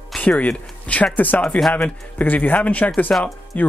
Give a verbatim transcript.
period. Check this out if you haven't, because if you haven't checked this out, you